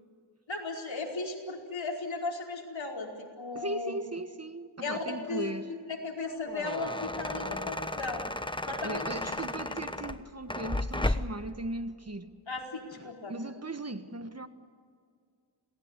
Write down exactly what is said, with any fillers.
Não, mas é fixe porque a filha gosta mesmo dela, Sim, sim, tipo, sim, sim. Opá, ela tenho que que ler. na cabeça dela fica ali uma confusão. Olha, Corta-me olha, desculpa ter-te interrompido, mas estão a chamar, eu tenho mesmo que ir. ah, sim, desculpa. Mas eu depois ligo, não te preocupes.